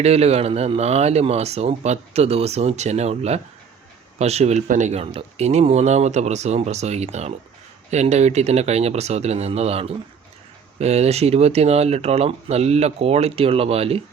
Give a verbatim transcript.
വീഡിയോയിൽ കാണുന്ന നാല് മാസവും പത്ത് ദിവസവും ചെനയുള്ള പശു വിൽപ്പനയ്ക്കുണ്ട്. ഇനി മൂന്നാമത്തെ പ്രസവം പ്രസവിക്കുന്നതാണ്. എൻ്റെ വീട്ടിൽ തന്നെ കഴിഞ്ഞ പ്രസവത്തിൽ നിന്നതാണ്. ഏകദേശം ഇരുപത്തിനാല് ലിറ്ററോളം നല്ല ക്വാളിറ്റിയുള്ള പാല്